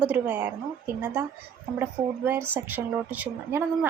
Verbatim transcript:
മുപ്പത് രൂപയായിരുന്നു. പിന്നെ അതാ നമ്മുടെ ഫുഡ് വെയർ സെക്ഷനിലോട്ട് ചുമ്മാ ഞാനൊന്നും